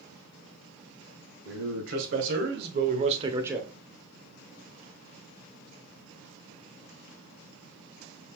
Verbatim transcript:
We're trespassers, but we must take our chance.